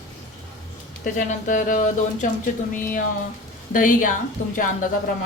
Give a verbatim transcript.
त्याच्यानंतर दोन चमचे तुम्ही दही घ्या तुमच्या अंदाजाप्रमाणे.